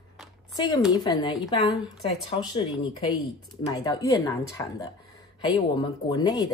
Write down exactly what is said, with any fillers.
这个米粉呢，一般在超市里你可以买到越南产的，还有我们国内的。